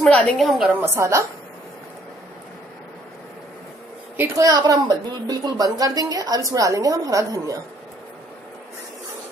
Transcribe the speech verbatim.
इसमें डालेंगे हम गरम मसाला। हीट को यहाँ पर हम बिल्कुल बंद कर देंगे। अब इसमें डालेंगे हम हरा धनिया।